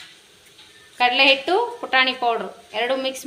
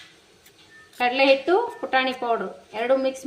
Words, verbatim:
ಕಡಲೆ ಹಿಟ್ಟು ಪುಟಾಣಿ ಪೌಡ್ರ್ ಎರಡು ಮಿಕ್ಸ್